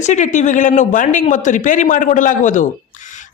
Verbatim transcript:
L C D ಟಿವಿಗಳನ್ನು bonding ಮತ್ತು repair ಮಾಡಿಕೊಡಲಾಗುವುದು.